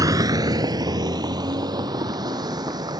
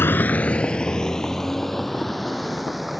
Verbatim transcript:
(no speech)